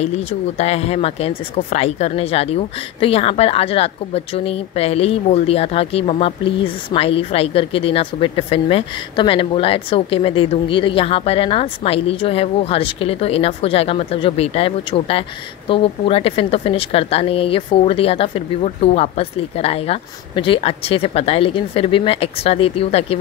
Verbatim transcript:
Daily जो होता है मकैन्स, इसको फ्राई करने जा रही हूँ। तो यहाँ पर आज रात को बच्चों ने ही पहले ही बोल दिया था कि मम्मा प्लीज़ स्माइली फ्राई करके देना सुबह टिफ़िन में। तो मैंने बोला इट्स ओके मैं दे दूँगी। तो यहाँ पर है ना स्माइली जो है वो हर्ष के लिए तो इनफ हो जाएगा, मतलब जो बेटा है वो छोटा है तो वो पूरा टिफ़िन तो फिनिश करता नहीं है। ये फोर दिया था फिर भी वो टू वापस लेकर आएगा, मुझे अच्छे से पता है, लेकिन फिर भी मैं एक्स्ट्रा देती हूँ ताकि